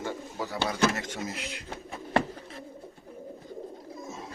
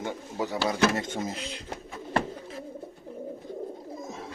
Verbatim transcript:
bo za bardzo nie chcą jeść.